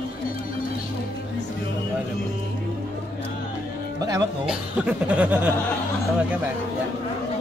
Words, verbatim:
Mất ai mất ngủ. Cảm ơn các bạn. Dạ.